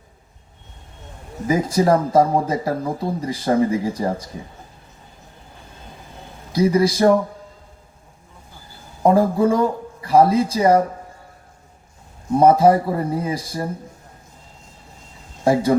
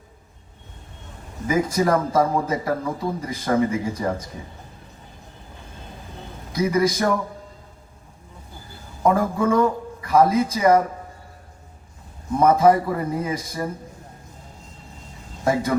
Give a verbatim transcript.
দেখছিলাম, তার মধ্যে একটা নতুন দৃশ্য আমি দেখেছি আজকে। কি দৃশ্য? অনেকগুলো খালি চেয়ার মাথায় করে নিয়ে এসছেন একজন